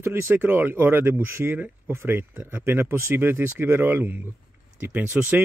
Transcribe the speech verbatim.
Lisa Crowley, ora devo uscire, ho fretta, appena possibile ti scriverò a lungo. Ti penso sempre.